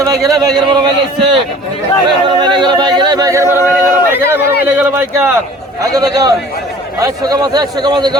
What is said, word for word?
বাইকের বাইকের বড় বাইক আসছে বড় বাইক গেল বাইকের বাইকের বড় বাইক গেল বাইকের বড় বাইক গেল বাইকার আগে দেখো একশো কম আছে একশো কম আছে